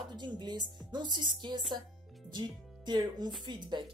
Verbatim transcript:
de inglês, não se esqueça de ter um feedback.